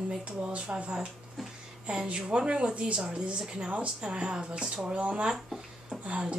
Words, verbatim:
make the walls five high. And you're wondering what these are. These are the canals, and I have a tutorial on that, on how to do